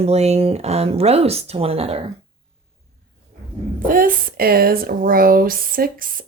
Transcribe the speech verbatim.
resembling um, rows to one another. This is row six